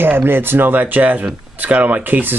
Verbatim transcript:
cabinets and all that jazz, but it's got all my cases